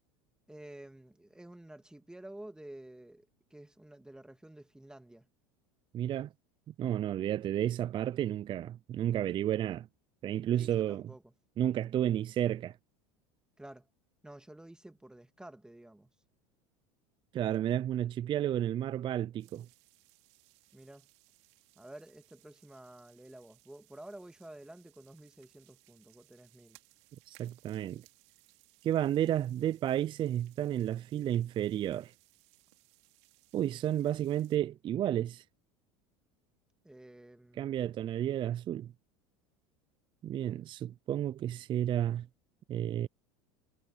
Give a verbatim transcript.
Eh, es un archipiélago de, que es una, de la región de Finlandia. Mira, no, no, olvídate de esa parte, nunca, nunca averigüé nada. O sea, Sí, yo incluso tampoco. nunca estuve ni cerca. Claro. No, yo lo hice por descarte, digamos. Claro, mirá, es un archipiélago en el mar Báltico. Mira. A ver, esta próxima léela vos. Vos- Por ahora voy yo adelante con dos mil seiscientos puntos. Vos tenés mil. Exactamente. ¿Qué banderas de países están en la fila inferior? Uy, son básicamente iguales. Em, Cambia de tonalidad del azul. Bien, supongo que será.